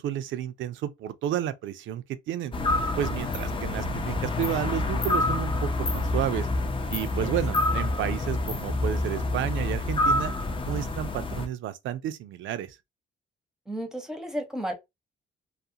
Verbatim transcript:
suele ser intenso por toda la presión que tienen, pues mientras que en las clínicas privadas los vínculos son un poco más suaves. Y pues bueno, en países como puede ser España y Argentina muestran patrones bastante similares. Mm, entonces suele ser como al